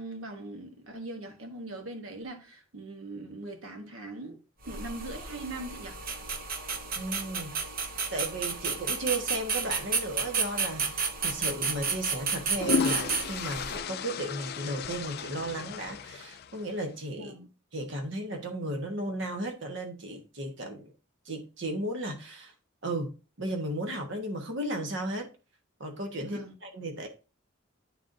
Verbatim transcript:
vòng bao nhiêu nhỉ? Em không nhớ, bên đấy là mười tám tháng, một năm rưỡi, hai năm chị nhỉ? Ừ. Tại vì chị cũng chưa xem cái đoạn ấy nữa, do là thực sự mà chia sẻ thật với em là khi mà có quyết định này thì đầu tiên là chị lo lắng đã. Có nghĩa là chị chị cảm thấy là trong người nó nôn nao hết cả lên. Chị chị cảm chị chỉ muốn là ừ bây giờ mình muốn học đó nhưng mà không biết làm sao hết. Còn câu chuyện thi tiếng Anh thì tại